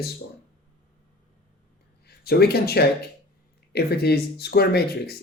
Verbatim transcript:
this one. So we can check if it is square matrix